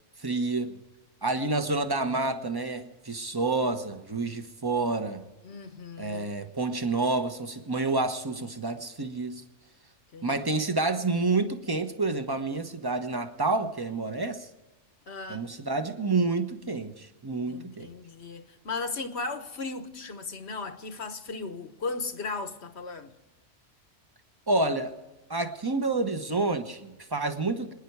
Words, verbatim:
fria. Ali na zona da mata, né? Viçosa, Juiz de Fora, Uhum. é, Ponte Nova, são, ci- Manhuaçu, são cidades frias. Mas tem Entendi. cidades muito quentes, por exemplo, a minha cidade natal, que é Morés, é uma Ah, cidade muito quente, muito quente. entendi. Mas assim, qual é o frio que tu chama assim? Não, aqui faz frio. Quantos graus tu tá falando? Olha, aqui em Belo Horizonte faz muito.